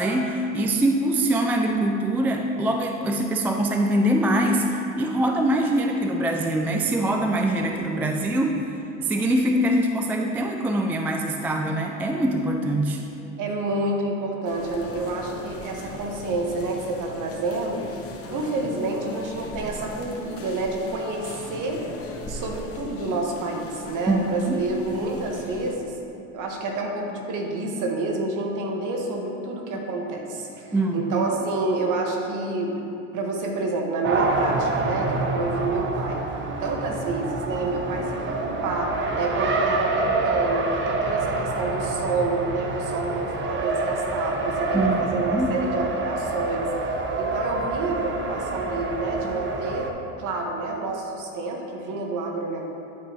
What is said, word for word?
Isso impulsiona a agricultura, logo esse pessoal consegue vender mais e roda mais dinheiro aqui no Brasil, né? E se roda mais dinheiro aqui no Brasil, significa que a gente consegue ter uma economia mais estável, né? É muito importante. É muito importante, eu acho que essa consciência, né, que você está trazendo, infelizmente a gente não tem essa cultura, né, de conhecer sobre tudo do nosso país, né? O brasileiro, muitas vezes, eu acho que é até um pouco de preguiça mesmo, de entender sobre tudo que acontece. Hum. Então, assim, eu acho que, para você, por exemplo, na minha prática, né, eu vi meu pai, tantas vezes, né, meu pai se preocupava, né, com toda essa questão do solo, né, do solo ficar desgastado, você tem que fazer uma série de aplicações. Então, eu vi a preocupação dele, né, de manter, claro, né, o nosso sustento, que vinha do agronegócio,